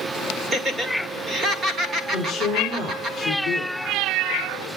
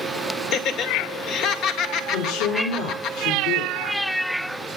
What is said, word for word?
And sure enough, she did.